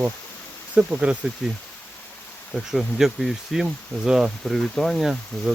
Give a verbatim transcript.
Все по красоті. Так що дякую всім за привітання, за